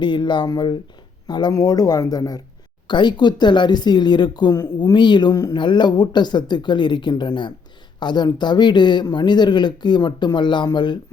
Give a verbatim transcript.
இல்லாமல் நலமோடு வாழ்ந்தனர். கைக்குத்தல் அரிசியில் இருக்கும் உமியிலும் நல்ல ஊட்டச்சத்துக்கள் இருக்கின்றன. அதன் தவிடு மனிதர்களுக்கு மட்டுமல்லாமல்